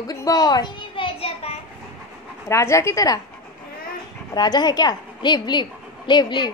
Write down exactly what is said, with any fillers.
Good boy. राजा की तरह। राजा है क्या? Live live live live